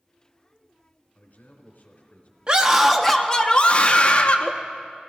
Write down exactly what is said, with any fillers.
An example of such principles